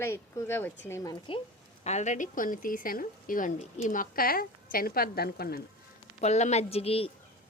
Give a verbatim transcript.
ఎక్కువగా వచ్చినాయి మనకి. ఆల్రెడీ కొన్ని తీసాను. ఇవ్వండి, ఈ మొక్క చనిపోద్ది అనుకున్నాను. పుల్ల మజ్జిగి